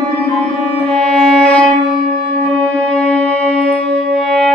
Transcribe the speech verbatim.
(no speech)